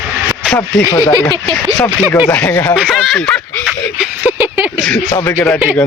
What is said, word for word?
सब ठीक हो जाएगा, सब ठीक हो जाएगा, सब ठीक, सब कुरा ठीक हो